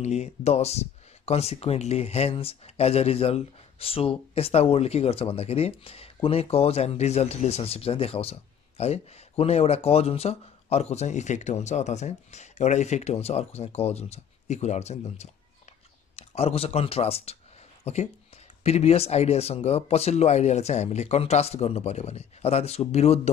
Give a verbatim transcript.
thus, consequently, hence, as a result, so यस्ता वर्डले के गर्छ भन्दाखेरि कुनै कज एन्ड रिजल्ट रिलेसनशिप चाहिँ देखाउँछ है। कुनै एउटा कज हुन्छ अर्को चाहिँ इफेक्ट हुन्छ अथवा चाहिँ एउटा इफेक्ट हुन्छ अर्को चाहिँ कज हुन्छ, यी कुराहरु चाहिँ हुन्छ। अर्को छ कन्ट्रास्ट। ओके, प्रिभियस आइडियासँग पछिल्लो आइडियालाई चाहिँ हामीले कन्ट्रास्ट गर्नु पर्यो भने अर्थात यसको विरोध